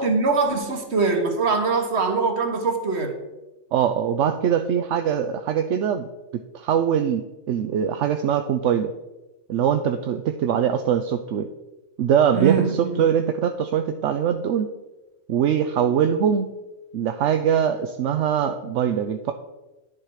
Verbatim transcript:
اللغه في السوفت وير، مسؤول عنها اصلا عن اللغه والكلام ده سوفت وير. اه وبعد كده في حاجه حاجه كده بتحول ال- حاجه اسمها كومبايلر، اللي هو انت بتكتب عليه اصلا السوفت وير ده، بياخد امم السوفت وير اللي انت كتبت شويه التعليمات دول ويحولهم لحاجه اسمها باينري.